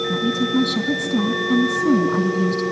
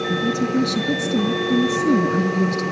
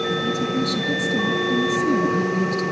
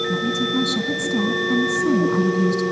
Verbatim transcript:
Completed my Shepherd's Star and the Sun unused.